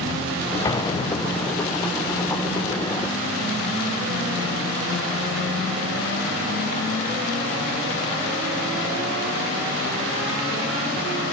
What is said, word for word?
(no speech)